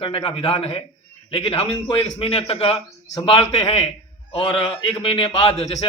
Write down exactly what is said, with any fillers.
करने का विधान है, लेकिन हम इनको एक महीने तक संभालते हैं और एक महीने बाद जैसे